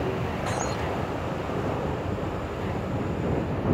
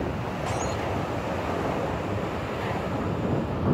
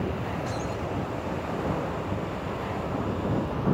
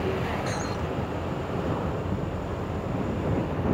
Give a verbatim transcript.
(no speech)